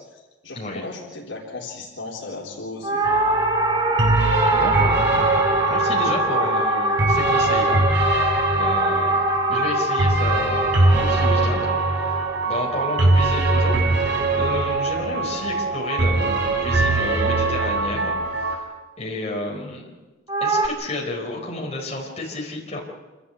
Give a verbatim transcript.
Genre pour Oui. rajouter de la consistance à la sauce et D'accord. Merci déjà pour, heu, ces conseils-là. Heu, je vais essayer ça ce week-end. Bah, en parlant de cuisine aujourd'hui, heu, j'aimerais aussi explorer la cuisine, heu, méditerranéenne et hem, est-ce que tu as des recommandations spécifiques